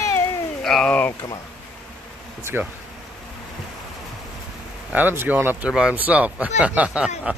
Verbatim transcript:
Oh, come on. Let's go. Adam's going up there by himself.